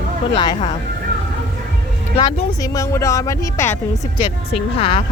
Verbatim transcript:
คนหลายค่ะร้านทุ่งสีเมืองอุดรวันที่แปดถึงสิบเจ็ดสิงหาค่ะ